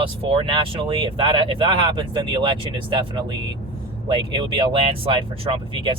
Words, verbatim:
plus four nationally. If that if that happens, then the election is definitely, like, it would be a landslide for Trump if he gets